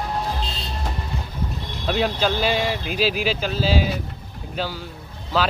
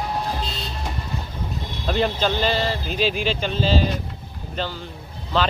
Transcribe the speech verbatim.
अभी हम चल रहे हैं, धीरे धीरे चल रहे हैं एकदम मार्केट